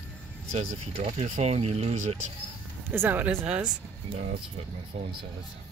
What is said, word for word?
It says if you drop your phone, you lose it. Is that what it says? No, that's what my phone says.